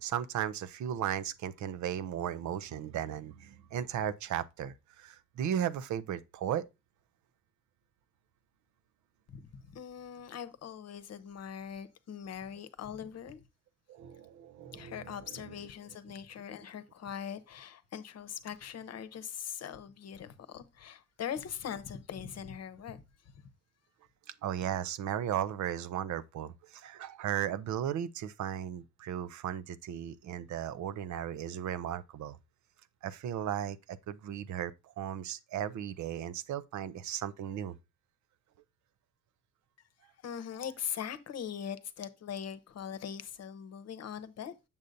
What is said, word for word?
Sometimes a few lines can convey more emotion than an entire chapter. Do you have a favorite poet? Mm, I've always admired Mary Oliver. Her observations of nature and her quiet introspection are just so beautiful. There is a sense of peace in her work. Oh, yes, Mary Oliver is wonderful. Her ability to find profundity in the ordinary is remarkable. I feel like I could read her poems every day and still find something new. Hmm exactly. It's that layered quality. So moving on a bit.